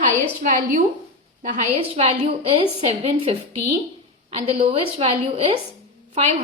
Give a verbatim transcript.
highest value? The highest value is seven fifty and the lowest value is five hundred.